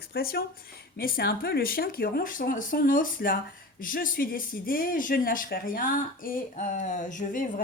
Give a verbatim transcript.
expression, mais c'est un peu le chien qui ronge son, son os là. Je suis décidée, je ne lâcherai rien et euh, je vais vraiment